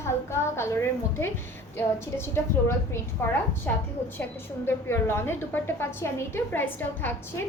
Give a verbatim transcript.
হালকা কালারের মধ্যে ছিটা ছিটা ফ্লোরাল প্রিন্ট করা, সাথে হচ্ছে একটা সুন্দর পিওর লনের দুপাট্টা পাচ্ছি। আর এইটার প্রাইসটাও থাকছে